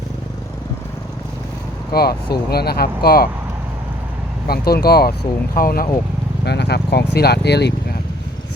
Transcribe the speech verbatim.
ก็สูงแล้วนะครับก็บางต้นก็สูงเท่าหน้าอกแล้วนะครับของซิลาดเอลิกนะครับ